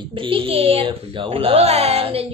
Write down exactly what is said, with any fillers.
berpikir, pergaulan, pergaulan dan